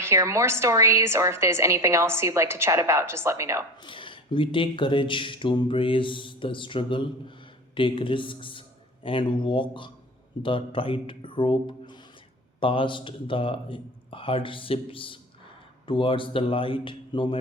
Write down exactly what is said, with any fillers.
hear more stories, or if there's anything else you'd like to chat about, just let me know. We take courage to embrace the struggle, take risks, and walk the tightrope past the hardships towards the light, no matter